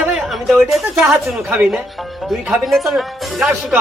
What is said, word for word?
আমি তো ওইটাই তো চাহাচ্ছি খাবি না তুই খাবি না তোর গা শুকা